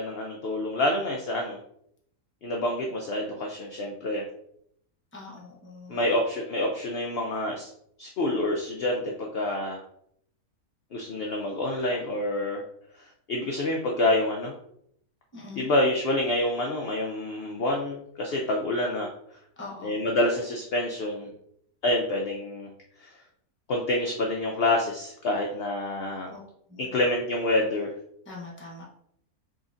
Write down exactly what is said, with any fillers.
ng ano, tulong lalo na yung sa ano, yung nabanggit mo sa edukasyon siyempre Ah, oo. may option may option na yung mga s school or estudyante pagka gusto nilang mag-online or ibig ko sabihin pagka yung ano, 'di Mm. ba usually ngayong ano, ngayong buwan kasi tag-ulan na, eh, Oo. madalas na suspension, ayun puwedeng continuous pa din yung classes kahit na Oo. inclement yung weather. Tama, tama.